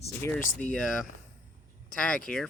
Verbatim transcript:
So here's the uh, tag here